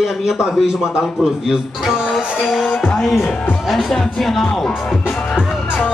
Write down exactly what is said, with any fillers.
É a minha vez de mandar um improviso. Aí, essa é a final.